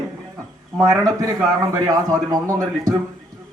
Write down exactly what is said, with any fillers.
മരണത്തിന് കാരണം വരെ ആ സാധനം ഒന്നൊന്നര ലിറ്റർ